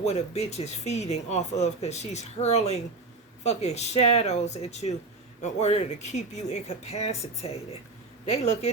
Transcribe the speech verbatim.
what a bitch is feeding off of, because she's hurling fucking shadows at you in order to keep you incapacitated. They look at